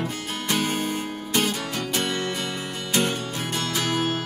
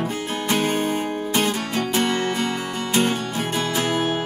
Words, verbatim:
(no speech)